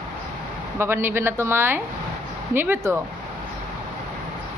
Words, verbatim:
বাবা নেবে না তোমায়? নেবে তো?